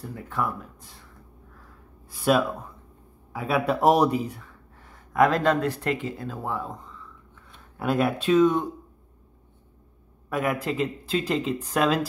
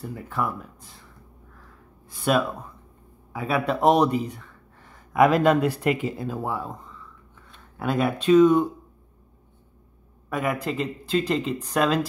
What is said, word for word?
in the comments. So, I got the oldies. I haven't done this ticket in a while. And I got two, I got ticket, two tickets, seventeen.